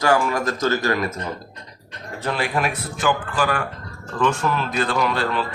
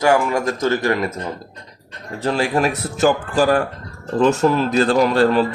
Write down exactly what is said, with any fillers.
আমাদের তৈরি করে নিতে হবে। এর জন্য এখানে কিছু চপ করা রসুন দিয়ে দেবো আমরা এর মধ্যে।